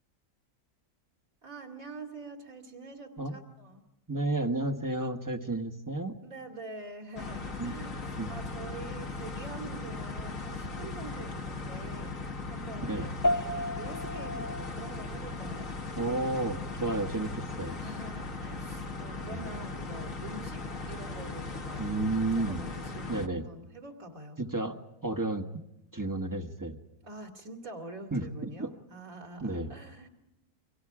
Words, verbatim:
아, 안녕하세요. 잘 지내셨죠? 어? 네, 안녕하세요. 잘 지내셨어요? 네네. 음, 아, 저희 대기하는 동안 한 십 분 정도 있는데 네. 한번 밸런스 게임 같은 그런 거 해볼까요? 오, 좋아요. 재밌겠어요. 어, 그러면 뭐 음식 이런 거를 주제로 음, 질문 네네. 한번 해볼까 봐요. 진짜 어려운 질문을 해주세요. 아, 진짜 어려운 질문이요? 아, 아, 아. 네.